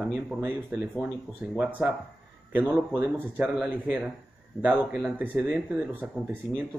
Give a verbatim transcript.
también por medios telefónicos en WhatsApp, que no lo podemos echar a la ligera, dado que el antecedente de los acontecimientos